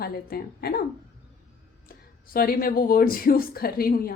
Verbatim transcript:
खा लेते हैं, है ना। सॉरी मैं वो वर्ड्स यूज़ कर रही हूँ यहाँ।